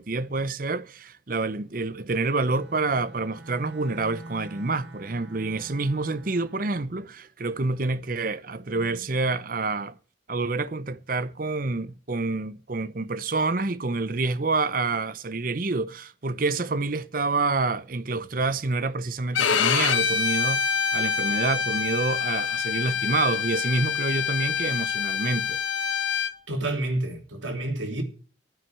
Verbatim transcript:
valentía puede ser la valen- el- tener el valor para, para mostrarnos vulnerables con alguien más, por ejemplo. Y en ese mismo sentido, por ejemplo, creo que uno tiene que atreverse a, a- a volver a contactar con, con- con- con personas y con el riesgo a, a salir herido, porque esa familia estaba enclaustrada si no era precisamente por miedo, por miedo a la enfermedad, por miedo a, a salir lastimados. Y asimismo creo yo también que emocionalmente. Totalmente, totalmente. Y